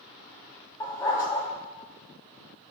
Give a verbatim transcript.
(no speech)